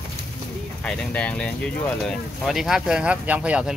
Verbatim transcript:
ไข่แดงๆเลยยั่วๆเลยสวัสดีครับเชิญครับยำเขย่าทะเล